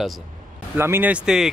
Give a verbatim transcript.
La mine este